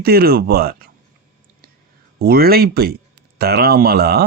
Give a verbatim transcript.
திருப்பார். உழைப்பை தராமலா